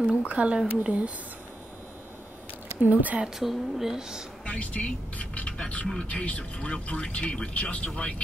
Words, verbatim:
New color, who this? New tattoo, who this? Iced tea? That smooth taste of real fruit tea with just the right